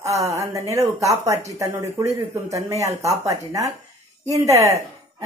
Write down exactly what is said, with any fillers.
அந்த நிலவு காப்பாற்றி தன்னுடைய குளிர்விக்கும் தன்மையால் காப்பாற்றினால் இந்த